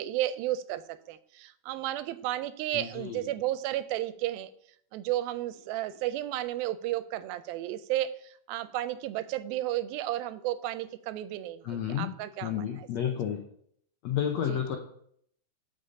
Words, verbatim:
ये यूज़ कर सकते हैं। अ, मानो कि पानी के अ, जैसे जी। बहुत सारे तरीके हैं, जो हम स सही मायने में उपयोग करना चाहिए। इससे अ, पानी की बचत भी होएगी और हमको पानी की कमी भी नहीं होएगी। हुँ। आपका क्या हाँ जी, मानना है इस पे? जी। बिल्कुल। बिल्कुल, जी, बिल्कुल। जी।